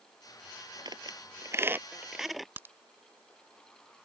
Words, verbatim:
(no speech)